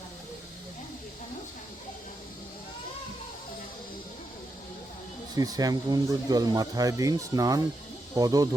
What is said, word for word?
শ্রী শ্যামকুণ্ডর জল মাথায় দিন, স্নান, পদ